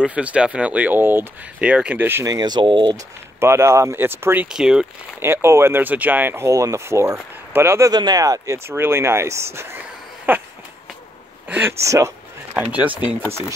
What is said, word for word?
Roof is definitely old. The air conditioning is old, but um, it's pretty cute. And, oh, and there's a giant hole in the floor. But other than that, it's really nice. So, I'm just being facetious.